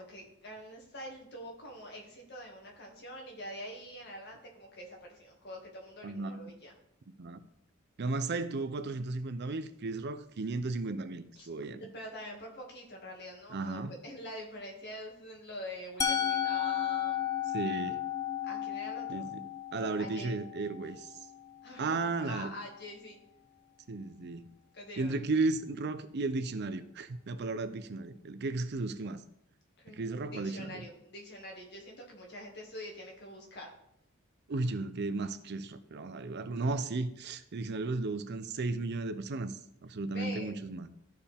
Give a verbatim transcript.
que Gangnam Style tuvo como éxito de una canción y ya de ahí en adelante como que desapareció, como que todo el mundo lo ignoró Ajá, y ya. ajá. Gangnam Style tuvo cuatrocientos cincuenta mil, Chris Rock quinientos cincuenta mil. Estuvo bien. Pero también por poquito, en realidad no, no, Ajá, la diferencia es lo de Will Smith. Ah, sí, ¿a quién era el sí, otro? sí. A la A British Jay. Airways. Ah, la... A, a Jay-Z. Sí, sí, sí. Entre Continúa. Chris Rock y el diccionario. La palabra diccionario. ¿El qué es que se busque más? ¿Chris Mm, Rock o el diccionario? Diccionario, diccionario. Yo siento que mucha gente estudia y tiene que buscar. Uy, yo creo que más Chris Rock, pero vamos a averiguarlo. No, sí. El diccionario lo lo buscan seis millones de personas. Absolutamente muchos Ve, más.